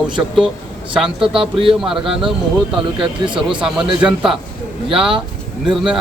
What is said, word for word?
होऊ शकतो। शांतताप्रिय मार्गानं मोहोळ तालुक्यातली सर्वसामान्य जनता या निर्णय